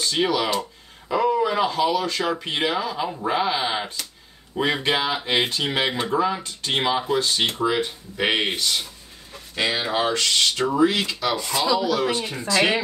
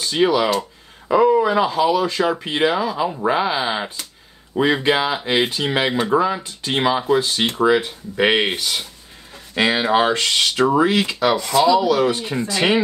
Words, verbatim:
CeeLo. Oh, and a holo Sharpedo. Alright. We've got a Team Magma Grunt, Team Aqua Secret Base. And our streak of holos continues.